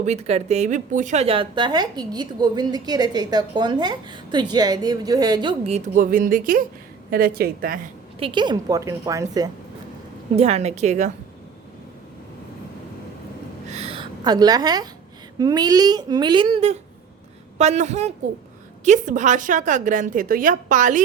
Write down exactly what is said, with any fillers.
गोविंद करते हैं। ये भी पूछा जाता है कि गीत गोविंद के रचयिता कौन है, तो जयदेव जो है जो गीत गोविंद के रचयिता है। ठीक है, इंपॉर्टेंट पॉइंट्स है, ध्यान रखिएगा। अगला है मिली मिलिंद पन्हों को किस भाषा का ग्रंथ है, तो यह पाली